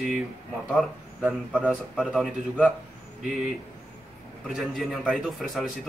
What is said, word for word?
si motor. Dan pada pada tahun itu juga di perjanjian yang tadi itu Versailles itu